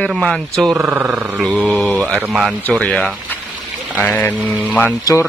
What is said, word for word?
Air mancur loh, air mancur ya, air mancur